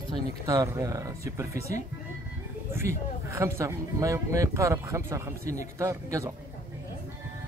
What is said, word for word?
خمسين هكتار سوبرفيسي، فيه خمسة ما يقارب خمسة وخمسين هكتار غازون.